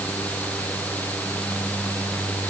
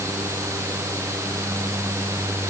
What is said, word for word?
(no speech)